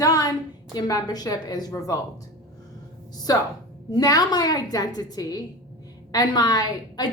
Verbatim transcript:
done, your membership is revoked. So now my identity and my